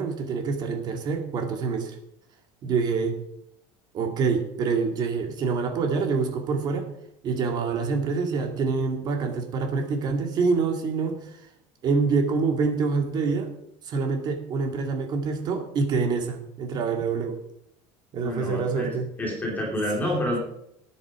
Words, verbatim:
usted tiene que estar en tercer, cuarto semestre. Yo dije, ok, pero yo dije, si no van a apoyar, yo busco por fuera y llamado a las empresas, ya tienen vacantes para practicantes, sí, no, sí, no. Envié como veinte hojas de vida, solamente una empresa me contestó y quedé en esa, en Trabajo W. Eso fue Bueno, la suerte. espe- espectacular, ¿no? Pero